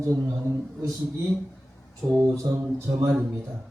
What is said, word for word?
전을 하는 의식이 조선저만입니다.